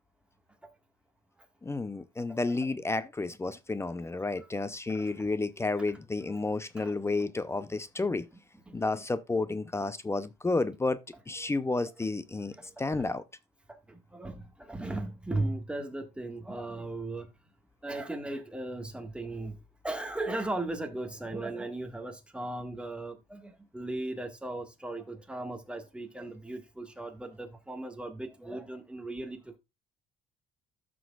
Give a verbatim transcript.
Mm, and the lead actress was phenomenal, right? Uh, she really carried the emotional weight of the story. The supporting cast was good, but she was the uh, standout. Hmm, that's the thing. Uh, I can like uh, something. That's always a good sign when, when you have a strong uh, lead. I saw historical dramas last week and the beautiful shot, but the performance were a bit wooden in reality.